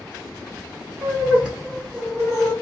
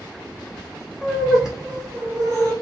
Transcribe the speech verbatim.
(no speech)